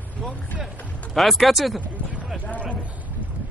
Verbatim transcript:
Vai, skačet!